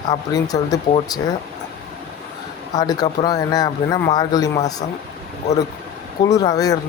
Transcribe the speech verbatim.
அப்படின்னு சொல்லிட்டு போச்சு. அதுக்கப்புறம் என்ன அப்படின்னா மார்கழி மாதம் ஒரு குளிராகவே இருந்தது.